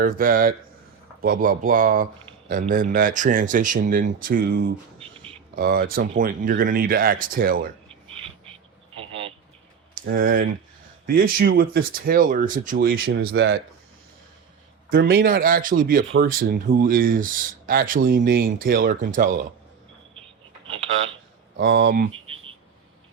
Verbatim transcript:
that, blah, blah, blah. And then that transitioned into, uh, at some point, you're going to need to axe Taylor. Mm-hmm. And the issue with this Taylor situation is that there may not actually be a person who is actually named Taylor Contello. Okay. Um,